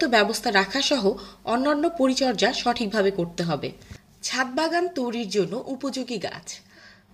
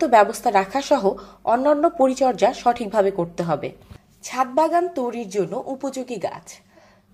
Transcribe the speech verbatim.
ব্যবস্থা রাখা সহ অন্যান্য পরিচর্যা সঠিকভাবে করতে হবে। ছাদ বাগান তৈরির জন্য উপযোগী গাছ।